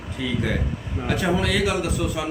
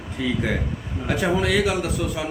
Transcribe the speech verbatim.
ਠੀਕ ਹੈ। ਅੱਛਾ ਹੁਣ ਇਹ ਗੱਲ ਦੱਸੋ ਸਾਨੂੰ